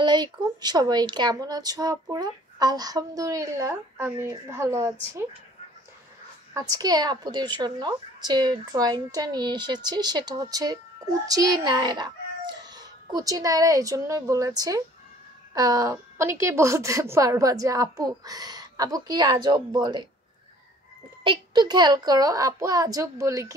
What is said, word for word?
আলাইকুম সবাই কেমন আছো আপুরা? আলহামদুলিল্লাহ আমি ভালো আছি। আজকে আপুদের জন্য যে ড্রয়িংটা নিয়ে এসেছি সেটা হচ্ছে কুচি নায়রা। কুচি নায়রা এই জন্যই বলেছে, অনেকে বলতে পারবা যে আপু আপু কি আজব বলে। একটু খেয়াল করো আপু, আজব বলি কি